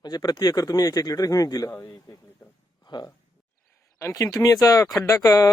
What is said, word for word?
म्हणजे प्रति एकर तुम्ही एक एक लिटर ह्युमिक दिलं. एक एक लिटर. हा. आणखीन तुम्ही याचा खड्डा